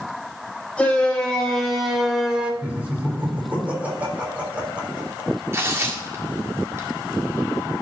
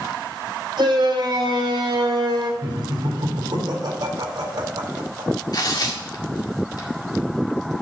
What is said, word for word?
(no speech)